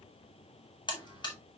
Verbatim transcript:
(no speech)